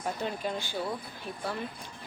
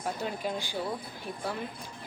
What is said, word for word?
പത്ത് മണിക്കാണ് ഷോ. ഇപ്പം